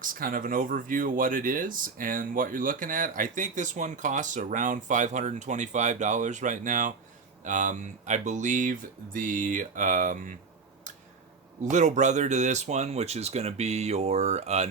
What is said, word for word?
kind of an overview of what it is and what you're looking at. I think this one costs around five hundred twenty-five dollars right now. Um, I believe the um, little brother to this one, which is going to be your uh,